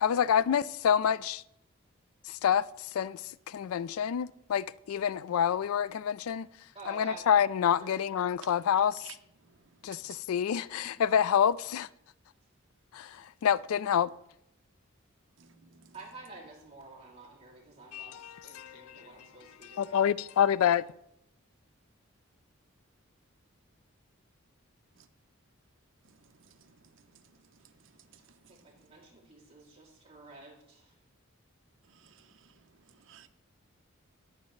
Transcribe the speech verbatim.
I was like, I've missed so much stuff since convention, like even while we were at convention. I'm gonna try not getting on Clubhouse just to see if it helps. Nope, didn't help. I find I miss more when I'm not here because I'm less in tune to what I'm supposed to be. I'll be, I'll be back. I think my convention pieces just arrived.